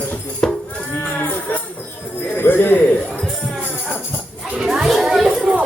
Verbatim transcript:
Ready?